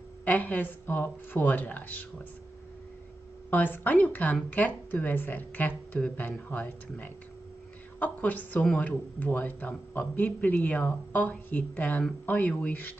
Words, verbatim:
ehhez a forráshoz. Az anyukám kétezer-kettőben halt meg. Akkor szomorú voltam. A Biblia, a hitem, a Jóisten